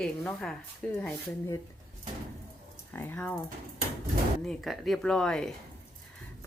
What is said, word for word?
เองเนาะค่ะคือให้เพิ่นเฮ็ดให้เฮาอันนี้ก็เรียบร้อย